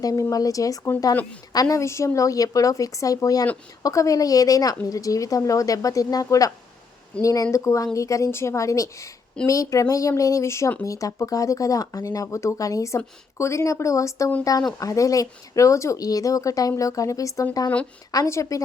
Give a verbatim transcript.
మిమ్మల్ని చేసుకుంటాను అన్న విషయంలో ఎప్పుడో ఫిక్స్ అయిపోయాను. ఒకవేళ ఏదైనా మీరు జీవితంలో దెబ్బతిన్నా కూడా నేనెందుకు అంగీకరించేవాడిని. మీ ప్రమేయం లేని విషయం మీ తప్పు కాదు కదా అని నవ్వుతూ కనీసం కుదిరినప్పుడు వస్తూ ఉంటాను. అదేలే రోజు ఏదో ఒక టైంలో కనిపిస్తుంటాను అని చెప్పిన